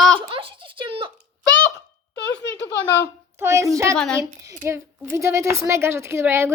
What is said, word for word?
Czy on siedzi w ciemno? Tak! To jest zlimitowane. To jest rzadki. Widzowie, to jest mega rzadki. Dobra, ja go